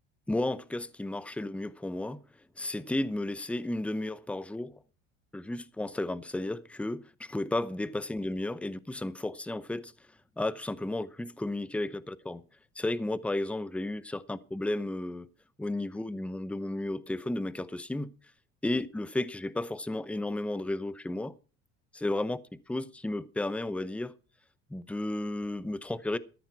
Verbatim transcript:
Moi, en tout cas, ce qui marchait le mieux pour moi, c'était de me laisser une demi heure par jour juste pour Instagram. C'est-à-dire que je pouvais pas dépasser une demi heure et du coup, ça me forçait, en fait, à tout simplement juste communiquer avec la plateforme. C'est vrai que moi, par exemple, j'ai eu certains problèmes, heu, au niveau du mon de mon numéro de téléphone, de ma carte SIM et le fait que j'ai pas forcément énormément de réseau chez moi, c'est vraiment quelque chose qui me permet, on va dire, de me transférer